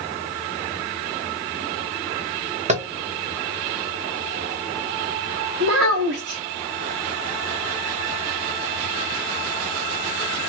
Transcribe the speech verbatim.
Mouse.